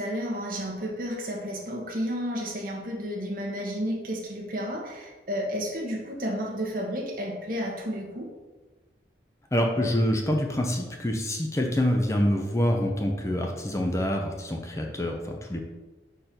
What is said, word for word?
tout à l'heure, hein, j'ai un peu peur que ça plaise pas au client, j'essaye un peu de d'imaginer qu'est-ce qui lui plaira. Heu, est-ce que du coup ta marque de fabrique, elle plaît à tous les coups? Alors, je je pars du principe que si quelqu'un vient me voir en tant qu'artisan d'art, artisan créateur, enfin tous les